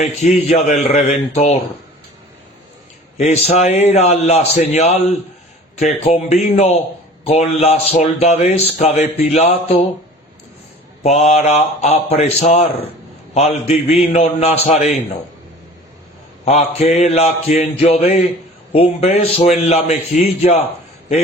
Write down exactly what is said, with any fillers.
mejilla del Redentor. Esa era la señal que convino con la soldadesca de Pilato para apresar al divino Nazareno, aquel a quien yo dé un beso en la mejilla